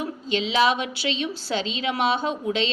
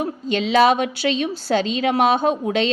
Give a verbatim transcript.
எல்லாவற்றையும் சரீரமாக உடைய